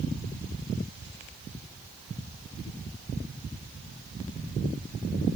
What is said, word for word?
(no speech)